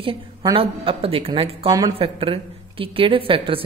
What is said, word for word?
ठीक है। हुण आपां देखना कि कॉमन फैक्टर कि किहड़े फैक्टर